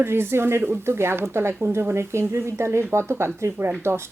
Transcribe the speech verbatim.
রিজিয়নের উদ্যোগে আগরতলা কুঞ্জবনের কেন্দ্রীয় বিদ্যালয়ে গতকাল ত্রিপুরার দশ